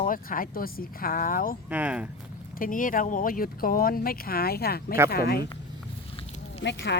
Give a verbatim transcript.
บอกว่าขายตัวสีขาวอ่าทีนี้เราบอกว่าหยุดก่อนไม่ขายค่ะไม่ขายไม่ขาย